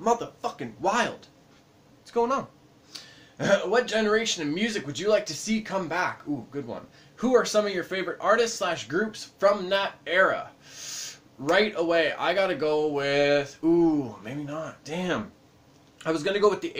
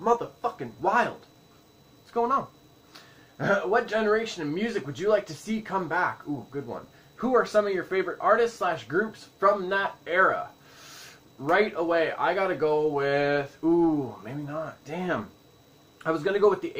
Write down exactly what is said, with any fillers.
motherfucking wild. What's going on? Uh, what generation of music would you like to see come back? Ooh, good one. Who are some of your favorite artists slash groups from that era? Right away, I gotta go with... Ooh, maybe not. Damn. I was gonna go with the